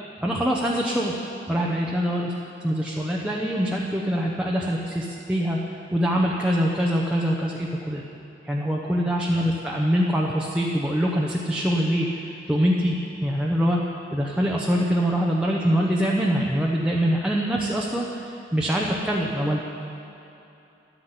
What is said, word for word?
فانا خلاص هنزل شغل، فراحت قالت لي انا لسه ما نزلتش شغل، قالت لي يعني ومش عارف ايه وكده، راحت بقى دخلت فيها وده عمل كذا وكذا وكذا وكذا. ايه ده كده؟ يعني هو كل ده عشان انا بامنكم على خصوصيتي وبقول لكم انا سبت الشغل ليه؟ تقوم انت يعني انا اللي هو تدخلي اسراري كده مره واحده لدرجه ان والدي زعل منها، يعني والدي اتضايق منها، انا نفسي اصلا مش عارف اتكلم مع والدي.